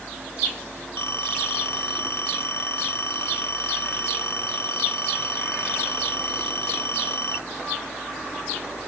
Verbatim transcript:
(no speech)